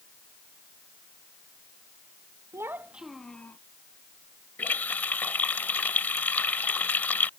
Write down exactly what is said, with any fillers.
Your turn.